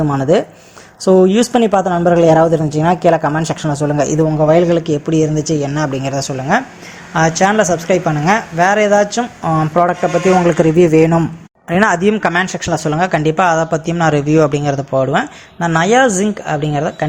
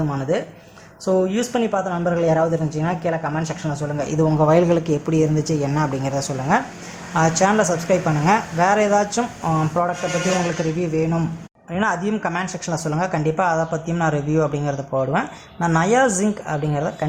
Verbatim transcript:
மானது. So use பண்ணி பார்த்த நண்பர்கள் யாராவது இருந்துச்சிங்கன்னா கீழே கமெண்ட் செக்ஷனில் சொல்லுங்கள். இது உங்கள் வயல்களுக்கு எப்படி இருந்துச்சு என்ன அப்படிங்கிறத சொல்லுங்கள். சேனலை சப்ஸ்கிரைப் பண்ணுங்கள். வேறு ஏதாச்சும் ப்ராடக்ட்டை பற்றி உங்களுக்கு ரிவ்யூ வேணும் அப்படின்னா அதையும் கமெண்ட் செக்ஷனில் சொல்லுங்கள். கண்டிப்பாக அதை பற்றியும் நான் ரிவ்யூ அப்படிங்கிறத போடுவேன். நான் நயா ஜிங்க் அப்படிங்கிறத